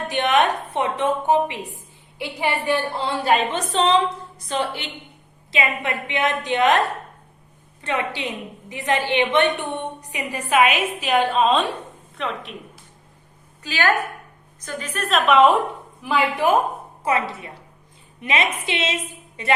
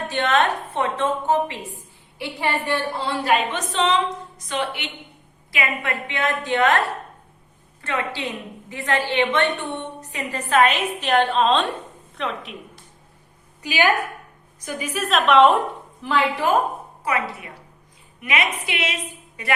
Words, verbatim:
their photocopies. It has their own ribosome, so it can prepare their protein. These are able to synthesize their own protein. Clear? So this is about mitochondria. Next is